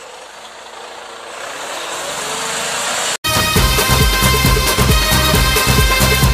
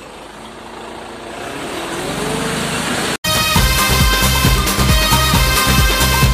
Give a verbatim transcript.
(no speech)